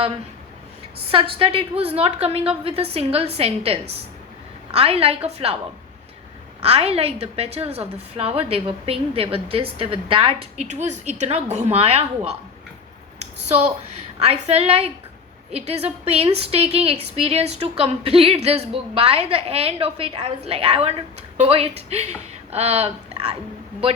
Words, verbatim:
um, such that it was not coming up with a single sentence. I like a flower. I like the petals of the flower. They were pink, they were this, they were that. It was itna ghumaya hua. So I felt like it is a painstaking experience to complete this book. By the end of it, I was like, I want to throw it. Uh, I, but